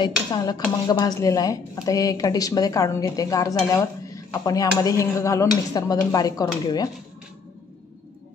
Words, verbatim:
इथे चांगला खमंग भाजलेला आहे. आता हे एका डिशमध्ये काढून घेते. गार झाल्यावर आपण यामध्ये हिंग घालून मिक्सरमधून बारीक करून घेऊया.